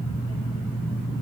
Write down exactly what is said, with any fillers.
(no speech)